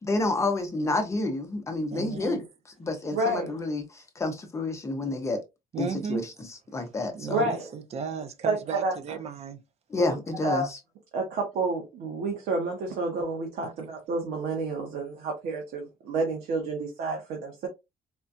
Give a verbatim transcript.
they don't always not hear you. I mean, they hear Mm-hmm. you, but and some of it Right. really comes to fruition when they get in Mm-hmm. situations like that. So Right. Yes, it does. Comes Like back that, to their mind. yeah, it uh, does. a couple weeks or a month or so ago when we talked about those millennials and how parents are letting children decide for themselves.